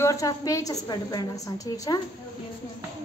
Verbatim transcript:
और पेचस पे डिपेंड आसान ठीक है।